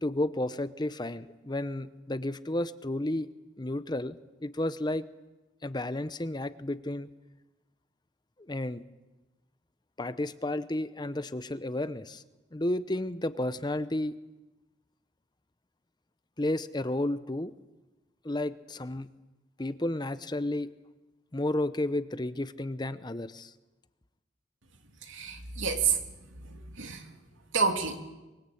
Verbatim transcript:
to go perfectly fine. When the gift was truly neutral, it was like a balancing act between I mean, participality and the social awareness. Do you think the personality plays a role too? Like some people naturally more okay with regifting than others. Yes, totally.